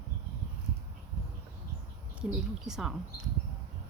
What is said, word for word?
กินอีกลูกที่สอง